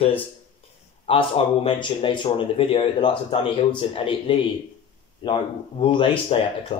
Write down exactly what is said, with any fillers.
Because, as I will mention later on in the video, the likes of Danny Hilton, Elliot Lee, you know, will they stay at the club?